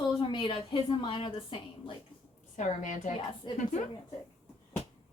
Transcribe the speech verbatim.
souls are made of. His and mine are the same. Like, so romantic. Yes, it is so romantic.